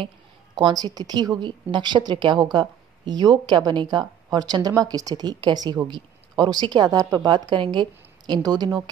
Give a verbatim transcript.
कौन सी तिथि होगी, नक्षत्र क्या होगा, योग क्या बनेगा और चंद्रमा की स्थिति कैसी होगी, और उसी के आधार पर बात करेंगे इन दो दिनों